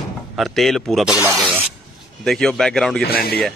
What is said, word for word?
और तेल पूरा पगला देगा। देखियो बैकग्राउंड कितना एंडी है।